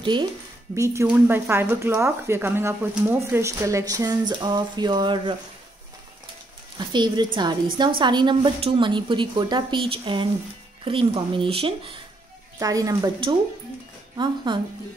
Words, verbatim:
Today, be tuned by five o'clock. We are coming up with more fresh collections of your favorite sarees. Now, saree number two, Manipuri Kota Peach and Cream combination. Saree number two. Uh-huh.